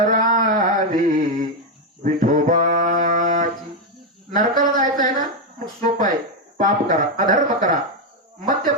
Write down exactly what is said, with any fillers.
विठोबाची. नरकाला जायचं आहे ना, मग सोपं आहे. पाप करा, अधर्म करा, मद्य